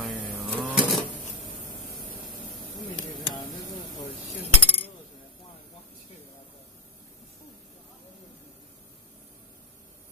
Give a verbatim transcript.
哎呦！不明显啊，那个我现在热水换来换去的。